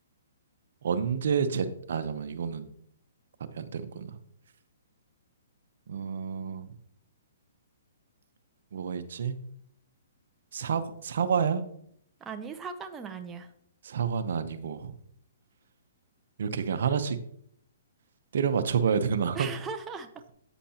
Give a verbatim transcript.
언제 제, 아, 잠깐만, 이거는 답이 안 되는구나. 어, 뭐가 있지? 사, 사과야? 아니, 사과는 아니야. 사과는 아니고. 이렇게 그냥 하나씩 때려 맞춰봐야 되나?